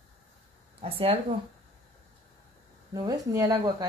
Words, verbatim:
¿Hace algo? ¿Lo ves? Ni el agua cae.